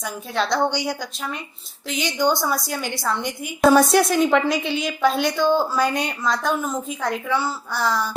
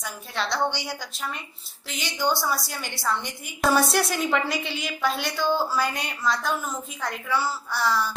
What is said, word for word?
संख्या ज्यादा हो गई है कक्षा में। तो ये दो समस्या मेरे सामने थी। समस्या से निपटने के लिए पहले तो मैंने माता उन्मुखी कार्यक्रम